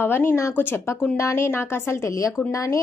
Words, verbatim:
అవని నాకు చెప్పకుండానే, నాకు అసలు తెలియకుండానే